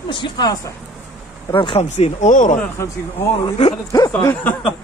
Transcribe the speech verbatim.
ماشي قاصح، راه خمسين اورو، راه خمسين اورو اللي دخلت في الصالة.